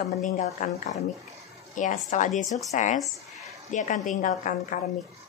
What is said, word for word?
meninggalkan karmik. Ya, setelah dia sukses, dia akan tinggalkan karmik.